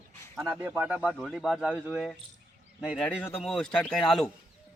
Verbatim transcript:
અને આ બે પાટા બાર ઢોલની બહાર આવી જોઈએ નહીં. રેડી છો તો હું સ્ટાર્ટ કરીને આલું.